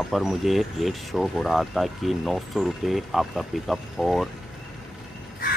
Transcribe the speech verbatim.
पर मुझे rate show हो रहा था कि नौ सौ रुपये आपका पिकअप और